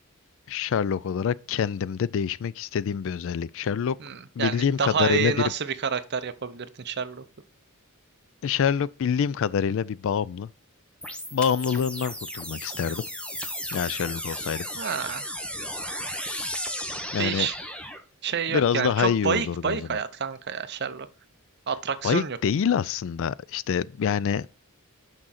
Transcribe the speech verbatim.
Sherlock olarak kendimde değişmek istediğim bir özellik. Sherlock Hmm, Yani bildiğim daha iyi kadarıyla bir nasıl bir karakter yapabilirdin Sherlock'u? Sherlock bildiğim kadarıyla bir bağımlı. Bağımlılığından kurtulmak isterdim. Eğer Sherlock olsaydım. Ha, Yani bir şey yok biraz yani. daha Çok iyi bayık olurdu o bayık zaman. hayat kanka ya Sherlock. Atraksiyon Bayık yok. değil aslında. İşte yani